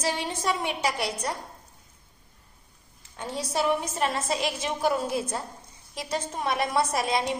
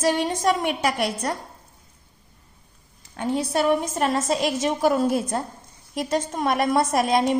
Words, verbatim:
चवीनुसार मीठ टाकायचं आणि हे सर्व मिश्रण असं एकजीव करून घ्यायचं. इथंच तुम्हाला मसाले आणि